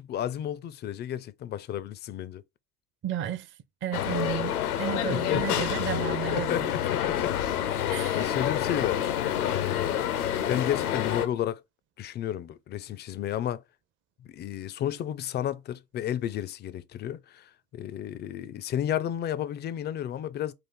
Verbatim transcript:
Bu azim olduğu sürece gerçekten başarabilirsin bence. Ya es evet öyleyim. Umarım öyle de devam edebilirim. Ya şöyle bir şey var. Ben gerçekten bir hobi olarak düşünüyorum bu resim çizmeyi ama e, sonuçta bu bir sanattır ve el becerisi gerektiriyor. E, senin yardımınla yapabileceğime inanıyorum ama biraz